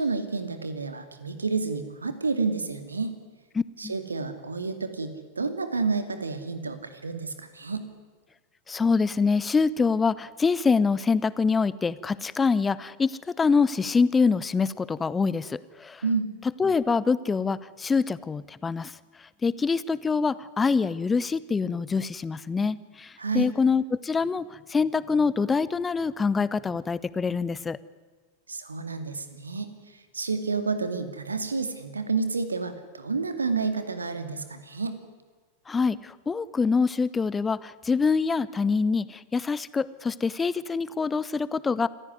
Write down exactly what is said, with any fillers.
の意見だけでは決めきれずに困っているんですよね。宗教はこういう時、どんな考え方やヒントをくれるんですかね。そうですね。宗教は人生の選択において価値観や生き方の指針っていうのを示すことが多いです。うん。例えば仏教は執着を手放す。で、キリスト教は愛や許しっていうのを重視しますね。で、こはい。のどちらも選択の土台となる考え方を与えてくれるんです。そうなんですね。宗教ごとに正しい選択についてはどんな考え方があるんですかね。はい。多くの宗教では自分や他人に優しく、そして誠実に行動することが